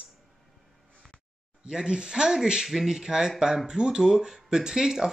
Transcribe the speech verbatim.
Ja, die Fallgeschwindigkeit beim Pluto beträgt auf